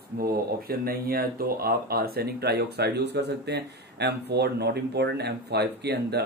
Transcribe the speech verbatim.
वो ऑप्शन नहीं है तो आप आर्सेनिक ट्राईऑक्साइड यूज कर सकते हैं। M four not important. M five के अंदर